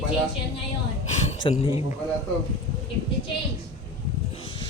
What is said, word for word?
Change yan ngayon. San libo. Wala to. fifty change.